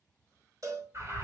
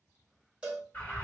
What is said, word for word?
(no speech)